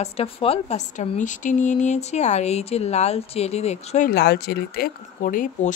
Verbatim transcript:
পাঁচটা ফল পাঁচটা মিষ্টি নিয়ে নিয়েছি আর এই যে লাল চেরি দেখছো এই লাল চেরিতে করেই পোস্ট